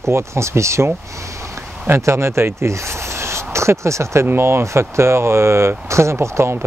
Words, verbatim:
courroie de transmission. Internet a été très très certainement un facteur euh, très important.